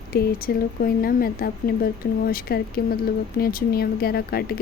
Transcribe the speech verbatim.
ਤੇ ਚਲੋ ਕੋਈ ਨਾ, ਮੈਂ ਤਾਂ ਆਪਣੇ ਬਰਤਨ ਵਾਸ਼ ਕਰਕੇ ਮਤਲਬ ਆਪਣੀਆਂ ਚੁੰਨੀਆਂ ਵਗੈਰਾ ਕੱਢ ਕੇ